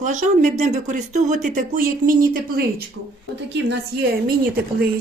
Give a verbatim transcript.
Баклажан ми будемо використовувати таку, як міні-тепличку. Отакі в нас є міні-теплички.